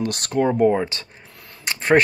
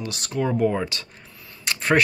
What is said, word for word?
the scoreboard. Fresh